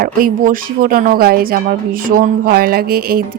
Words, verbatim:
আর ওই বড়শি ফোটানো গাইজ আমার ভীষণ ভয় লাগে। এই